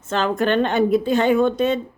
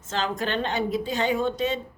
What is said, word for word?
सावकरांना आणखी ते हाय होते